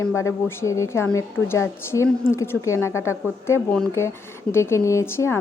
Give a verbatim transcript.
চেম্বারে বসিয়ে রেখে আমি একটু যাচ্ছি কিছু কেনাকাটা করতে। বোনকে ডেকে নিয়েছি।